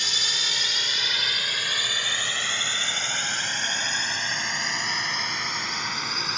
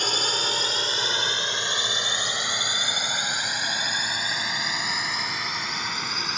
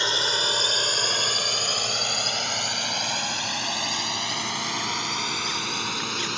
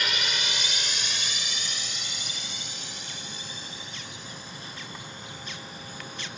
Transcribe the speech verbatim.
(no speech)